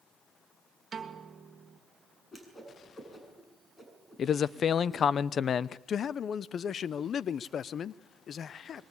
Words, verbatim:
It is a failing common to man. To have in one's possession a living specimen is a happy